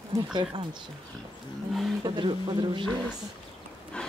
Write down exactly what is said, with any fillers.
Анша. Они подру- подружились.